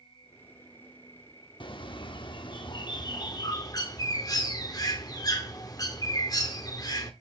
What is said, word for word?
(no speech)